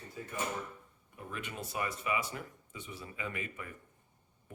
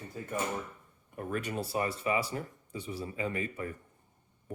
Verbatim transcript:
We take our original sized fastener. This was an M eight by